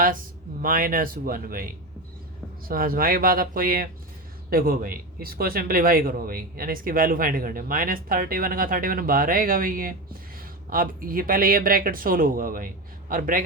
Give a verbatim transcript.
Plus minus one भाई। समझ में आई बात आपको ये? देखो भाई इसको सिंप्लीफाई करो भाई, यानी इसकी वैल्यू फाइंड करनी है। माइनस थर्टी वन का थर्टी वन बाहर आएगा भाई ये। अब ये पहले ये ब्रैकेट सोल्व होगा भाई, और ब्रैकेट